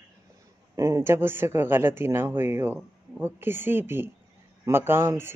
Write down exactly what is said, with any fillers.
जब उससे कोई गलती ना हुई हो, वो किसी भी मकाम से